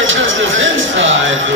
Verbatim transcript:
To the inside.